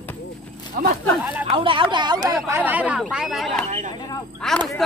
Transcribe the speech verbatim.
मस्त आवडा आवडा आवडा पाय बाहेर पाय बाहेर हा मस्त